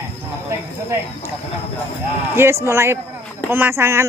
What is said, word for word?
Yes, mulai pemasangan